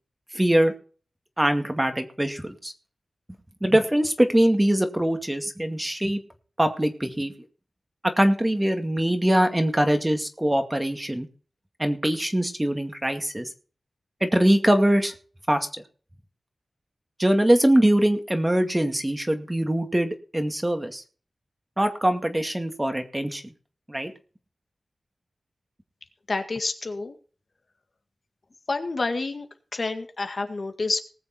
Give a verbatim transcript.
fear, and dramatic visuals. The difference between these approaches can shape public behavior. A country where media encourages cooperation and patience during crisis, it recovers faster. Journalism during emergency should be rooted in service, not competition for attention, right? That is true. One worrying trend I have noticed